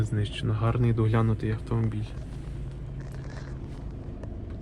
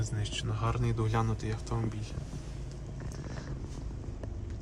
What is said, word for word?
Знищено. Гарний доглянутий автомобіль.